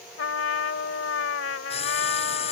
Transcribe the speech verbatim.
(no speech)